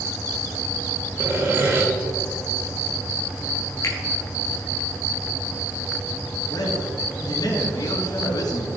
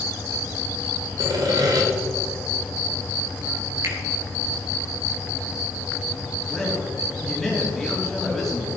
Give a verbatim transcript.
Gene, gene, Rio de Janeiro,